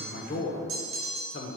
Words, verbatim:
my door. Some